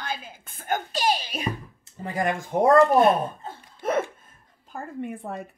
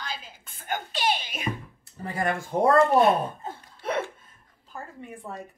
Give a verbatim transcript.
Onyx. Okay. Oh my god, that was horrible. Part of me is like,